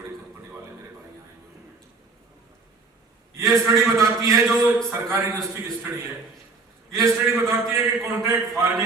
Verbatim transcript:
बड़ी कंपनी वाले मेरे भाई आए हुए। ये स्टडी बताती है, जो सरकारी यूनिवर्सिटी की स्टडी है, ये स्टडी बताती है कि कॉन्ट्रैक्ट फार्मिंग